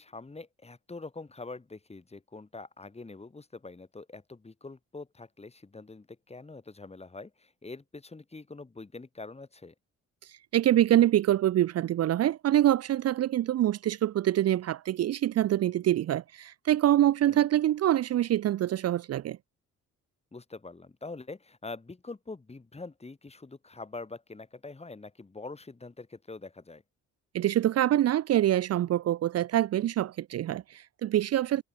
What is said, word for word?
সামনে এত রকম খাবার দেখি যে কোনটা আগে নেব বুঝতে পারি না। তো এত বিকল্প থাকলে সিদ্ধান্ত নিতে কেন এত ঝামেলা হয়? এর পেছনে কি কোনো বৈজ্ঞানিক কারণ আছে? একে বিজ্ঞানের বিকল্প বিভ্রান্তি বলা হয়। অনেক অপশন থাকলে কিন্তু মস্তিষ্ক প্রতিটা নিয়ে ভাবতে গিয়ে সিদ্ধান্ত নিতে দেরি হয়। তাই কম অপশন হুম। থাকলে কিন্তু অনেক সময় সিদ্ধান্তটা সহজ লাগে। বুঝতে পারলাম। তাহলে আ বিকল্প বিভ্রান্তি কি শুধু খাবার বা কেনাকাটায় হয় নাকি বড় সিদ্ধান্তের ক্ষেত্রেও দেখা যায়? এটি শুধু খাবার না, ক্যারিয়ার, সম্পর্ক, কোথায় থাকবেন সব ক্ষেত্রেই হয়। তো বেশি অপশন